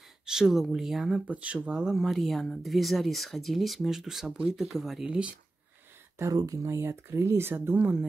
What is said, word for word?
Шила Ульяна, подшивала Марьяна. Две зари сходились, между собой договорились. Дороги мои открыли, и задуманное